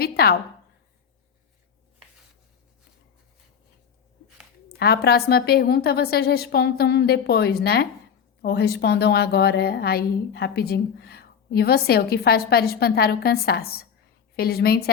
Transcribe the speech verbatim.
vital. A próxima pergunta vocês respondam depois, né? Ou respondam agora aí rapidinho. E você, o que faz para espantar o cansaço? Felizmente